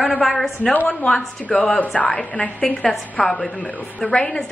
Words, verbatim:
Coronavirus, no one wants to go outside, and I think that's probably the move. The rain is